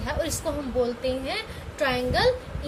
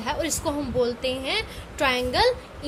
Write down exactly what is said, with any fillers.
है और इसको हम बोलते हैं ट्रायंगल